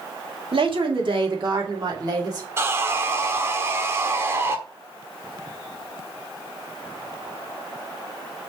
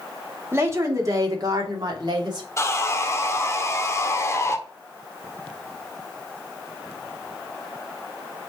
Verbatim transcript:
Later in the day, the gardener might lay this...